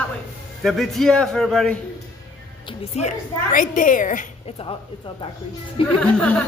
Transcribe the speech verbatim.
W T F, everybody. Can you see it? Right there. It's all, it's all backwards.